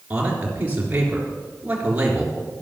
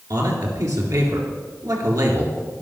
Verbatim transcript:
on it a piece of paper, like a label.